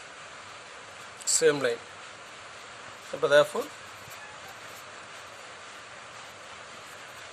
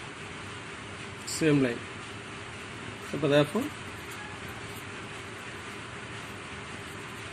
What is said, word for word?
same line. So therefore